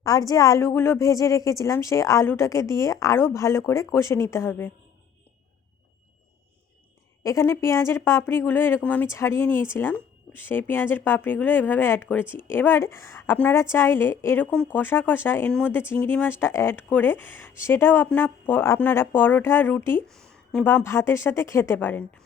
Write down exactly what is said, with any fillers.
আর যে আলুগুলো ভেজে রেখেছিলাম সেই আলুটাকে দিয়ে আরও ভালো করে কষে নিতে হবে। এখানে পেঁয়াজের পাপড়িগুলো এরকম আমি ছাড়িয়ে নিয়েছিলাম, সেই পেঁয়াজের পাপড়িগুলো এভাবে অ্যাড করেছি। এবার আপনারা চাইলে এরকম কষা কষা এর মধ্যে চিংড়ি মাছটা অ্যাড করে সেটাও আপনার আপনারা পরোটা, রুটি বা ভাতের সাথে খেতে পারেন।